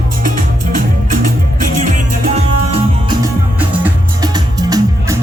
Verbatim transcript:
(no speech)